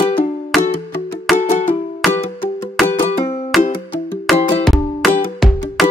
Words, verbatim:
(no speech)